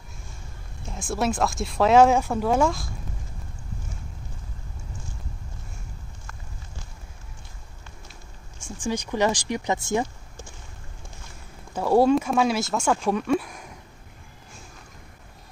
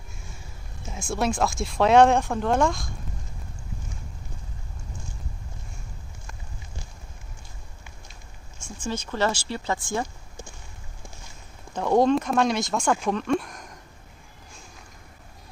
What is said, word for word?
Da ist übrigens auch die Feuerwehr von Durlach. Das ist ein ziemlich cooler Spielplatz hier. Da oben kann man nämlich Wasser pumpen.